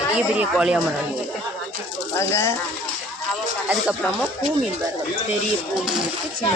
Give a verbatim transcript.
பெரிய பெரிய கோழியாமரம் வாங்க. அதுக்கப்புறமா பூ மீன் பாருங்க, பெரிய பூ மீன் இருக்குது, சின்ன